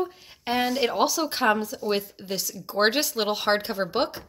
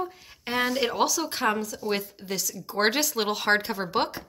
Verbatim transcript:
And it also comes with this gorgeous little hardcover book